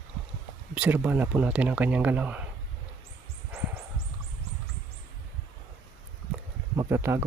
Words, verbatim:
Obserbahan na po natin ang kanyang galaw. Magtatago